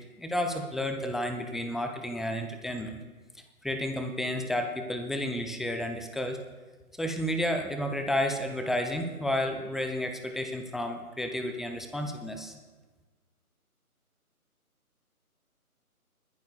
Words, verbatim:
It also blurred the line between marketing and entertainment, creating campaigns that people willingly shared and discussed. Social media democratized advertising while raising expectation from creativity and responsiveness.